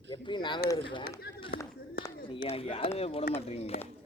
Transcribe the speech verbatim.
எப்பயும் நானும் இருப்பேன், எனக்கு யாருமே போட மாட்டேறீங்களே.